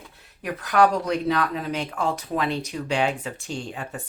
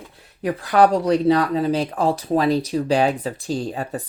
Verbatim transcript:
you're probably not going to make all twenty-two bags of tea at the